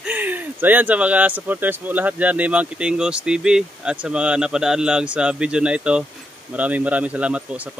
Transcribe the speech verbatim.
So ayan, sa mga supporters po lahat dyan ni Mang Kitinggos T V at sa mga napadaan lang sa video na ito, maraming maraming salamat po sa